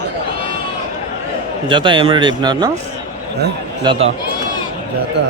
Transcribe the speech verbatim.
జత ఏం రేట్ చెప్పినారు? జత జత